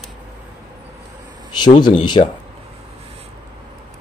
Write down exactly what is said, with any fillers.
修正一下。